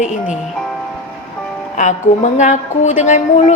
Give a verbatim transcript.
ini. Aku mengaku dengan mulut